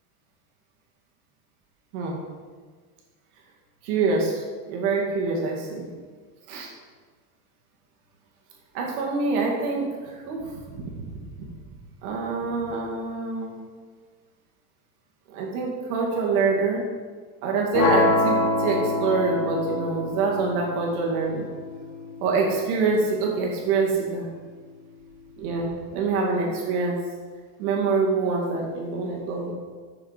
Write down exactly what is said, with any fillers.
Curious. You're very curious, I see. As for me, I think, oof, um, I think culture learner. I would have said activity exploring, but you know, that's under culture learning or experiencing. Okay, experiencing. Yeah, let me have an experience, memorable ones that you want to go.